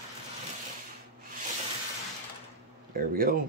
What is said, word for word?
There we go.